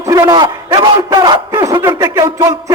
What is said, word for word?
ছিল না এবং তার আত্মীয় স্বজনকে কেউ চলছে